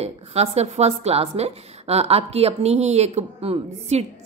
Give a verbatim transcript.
खासकर first class में आपकी अपनी ही एक सीट